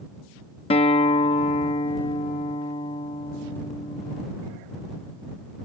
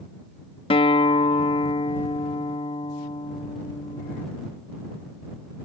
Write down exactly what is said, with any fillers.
(no speech)